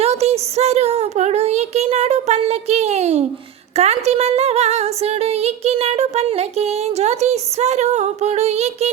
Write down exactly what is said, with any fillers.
జ్యోతి స్వరూపుడు ఎక్కినాడు పల్లకి, కాంతి మల్ల వాసుడు ఎక్కినాడు పల్లకి, జ్యోతి స్వరూపుడు ఎక్కి